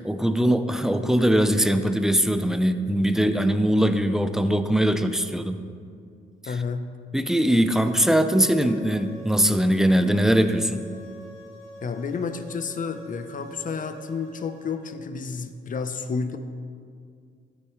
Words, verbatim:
Okuduğun okulda birazcık sempati besliyordum. Hani bir de hani Muğla gibi bir ortamda okumayı da çok istiyordum. Hı hı. Peki e, kampüs hayatın senin e, nasıl? Hani genelde neler yapıyorsun? Ya benim açıkçası e, kampüs hayatım çok yok çünkü biz biraz soyut